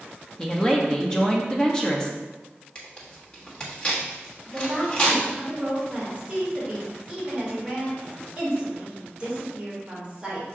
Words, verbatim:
He had lately joined the Venturist. The laughter of the girl plant ceased to beat even as he ran, and instantly he disappeared from sight.